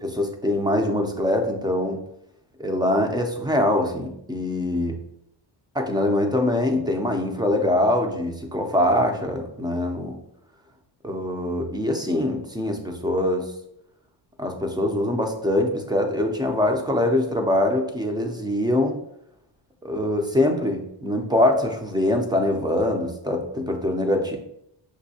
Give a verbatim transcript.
pessoas que têm mais de uma bicicleta, então é, lá é surreal, assim. E aqui na Alemanha também tem uma infra legal de ciclofaixa, né? no- ah, e assim, sim, as pessoas as pessoas usam bastante bicicleta. Eu tinha vários colegas de trabalho que eles iam ah, sempre, não importa se está chovendo, se está nevando, se está temperatura negativa.